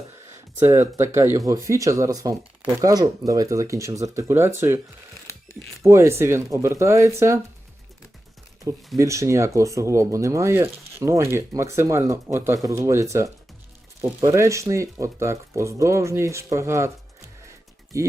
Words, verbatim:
Це така його фіча, зараз вам покажу. Давайте закінчимо з артикуляцією. В поясі він обертається. Тут більше ніякого суглобу немає. Ноги максимально отак розводяться поперечний, отак поздовжній шпагат. І